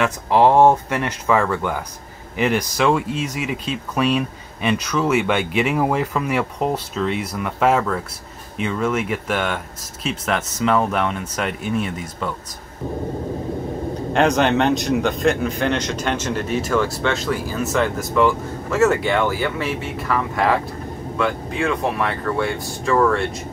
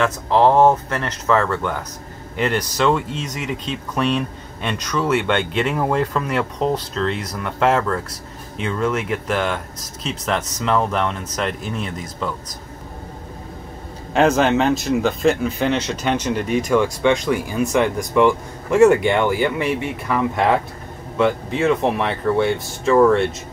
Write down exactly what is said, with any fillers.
That's all finished fiberglass. It is so easy to keep clean, and truly by getting away from the upholsteries and the fabrics, you really get the, keeps that smell down inside any of these boats. As I mentioned, the fit and finish, attention to detail, especially inside this boat. Look at the galley. It may be compact, but beautiful microwave storage,